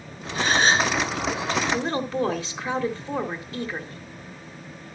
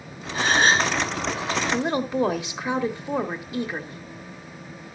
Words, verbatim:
The little boys crowded forward eagerly.